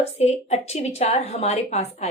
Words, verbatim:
से अच्छे विचार हमारे पास आए।